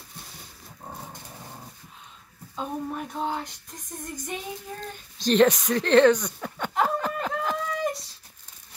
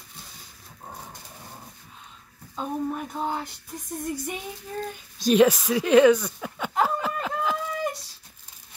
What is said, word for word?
Oh my gosh, this is Xavier. Yes, it is. Oh my gosh.